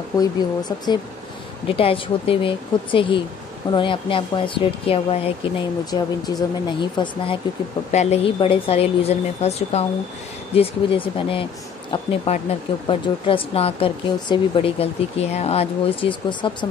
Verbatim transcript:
कोई भी हो, सबसे डिटैच होते हुए खुद से ही उन्होंने अपने आप को आइसोलेट किया हुआ है कि नहीं, मुझे अब इन चीज़ों में नहीं फंसना है, क्योंकि पहले ही बड़े सारे इल्यूजन में फंस चुका हूँ, जिसकी वजह से मैंने अपने पार्टनर के ऊपर जो ट्रस्ट ना करके उससे भी बड़ी गलती की है। आज वो इस चीज़ को सब